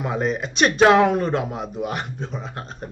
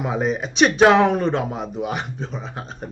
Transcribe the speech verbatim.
mà lại chết chong luôn đó mà tôi